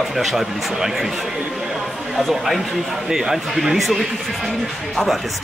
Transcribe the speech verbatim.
von der Scheibe nicht so reinkriege. Also eigentlich, nee, eigentlich bin ich nicht so richtig zufrieden, aber das